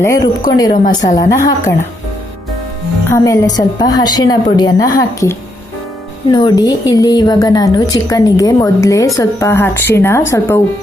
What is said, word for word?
ರುಬ್ಕೊಂಡಿರೋ ಮಸಾಲಾನ ಹಾಕೋಣ. ಆಮೇಲೆ ಸ್ವಲ್ಪ ಅರಿಶಿಣ ಪುಡಿಯನ್ನು ಹಾಕಿ. ನೋಡಿ ಇಲ್ಲಿ ಇವಾಗ ನಾನು ಚಿಕನ್ನಿಗೆ ಮೊದಲೇ ಸ್ವಲ್ಪ ಅರಿಶಿಣ, ಸ್ವಲ್ಪ ಉಪ್ಪು